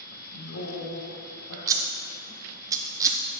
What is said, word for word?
No.